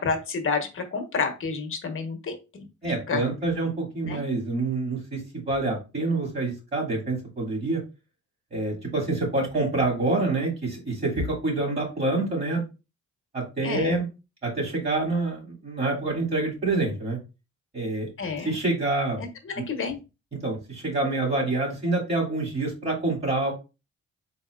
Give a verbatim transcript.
praticidade para comprar, porque a gente também não tem tempo de É, ficar, planta já é um pouquinho né. mais eu não não sei se vale a pena você arriscar, de repente você poderia, eh, tipo assim, você pode comprar agora, né, que e você fica cuidando da planta, né, É, até até chegar na na época de entrega de presente, né. Eh, se é, chegar é semana que vem. então, se chegar meio avariado, você ainda tem alguns dias para comprar